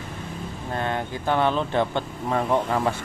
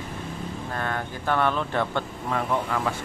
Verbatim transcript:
Nah, kita lalu dapat mangkok kampas